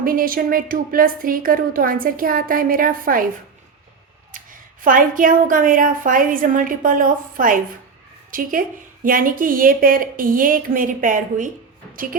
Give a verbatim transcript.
Combination में two plus three करूँ तो आंसर क्या आता है मेरा फाइव। फाइव क्या होगा मेरा, five is a multiple of five, ठीक है। यानी कि ये पेयर, ये एक मेरी पेयर हुई, ठीक है।